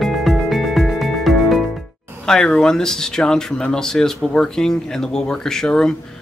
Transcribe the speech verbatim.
Hi everyone, this is John from M L C S Woodworking and the Woodworker Showroom.